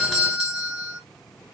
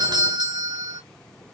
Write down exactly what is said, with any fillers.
(no speech)